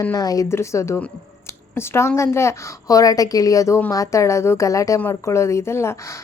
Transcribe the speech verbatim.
ಅನ್ನು ಎದುರಿಸೋದು. ಸ್ಟ್ರಾಂಗ್ ಅಂದರೆ ಹೋರಾಟಕ್ಕೆ ಇಳಿಯೋದು, ಮಾತಾಡೋದು, ಗಲಾಟೆ ಮಾಡ್ಕೊಳ್ಳೋದು, ಇದೆಲ್ಲ